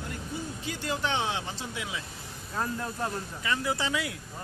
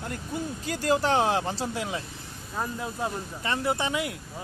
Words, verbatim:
अनि कुन के देवता भन्छन् त्यसलाई? कान देवता भन्छ। कान देवता नै